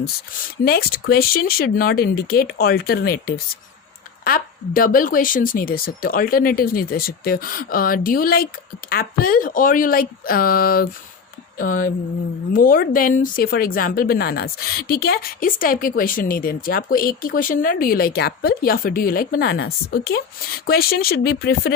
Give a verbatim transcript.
Next, question should not indicate alternatives. आप double questions नहीं दे सकते, ऑल्टरनेटिव्स नहीं दे सकते. डू यू लाइक एप्पल और यू लाइक मोर देन से फॉर एग्जाम्पल बनानास. ठीक है, इस टाइप के क्वेश्चन नहीं देना चाहिए आपको. एक ही क्वेश्चन ना, डू यू लाइक एप्पल या फिर do you like bananas. Okay, question should be prefer